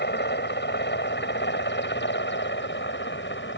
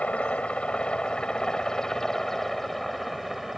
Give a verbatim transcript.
(no speech)